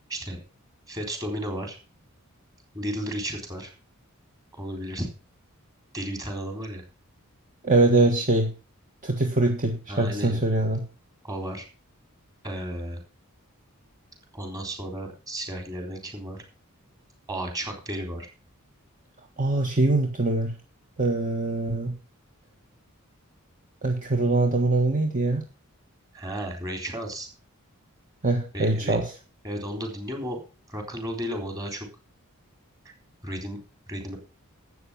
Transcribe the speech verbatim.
İşte Fats Domino var. Little Richard var. Onu bilirsin. Deli bir tane adam var ya. Evet evet şey. Tutti Frutti şarkısını Aynen. söylüyor adam. O var. Ee, ondan sonra siyahilerden kim var? Aa, Chuck Berry var. Aa şeyi unuttun Ömer. Ee, e, kör olan adamın adı neydi ya? Ha, Ray Charles. Heh, Ray Ray, Ray. Charles. Evet, onu da dinliyorum. O rock and roll değil ama o daha çok rhythm, rhythm